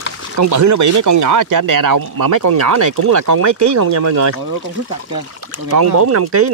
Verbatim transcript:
Con bự nó bị mấy con nhỏ ở trên đè đầu, mà mấy con nhỏ này cũng là con mấy ký không nha mọi người. Ôi, con phức tạp kìa. Con bốn năm ký.